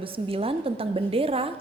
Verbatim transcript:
sembilan tentang bendera.